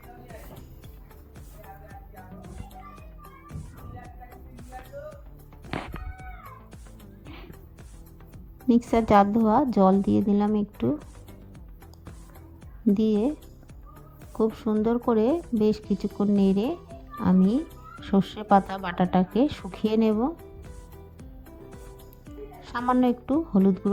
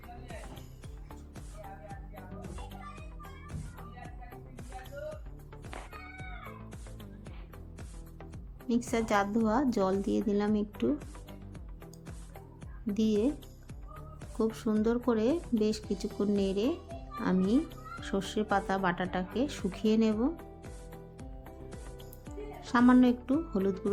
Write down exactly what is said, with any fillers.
Mixer jar ধোয়া জল দিয়ে দিলাম একটু, দিয়ে খুব সুন্দর করে বেশ কিছুক্ষণ নেড়ে আমি সর্ষে পাতা বাটাটাকে শুকিয়ে নেব। সামান্য একটু হলুদ গুঁড়ো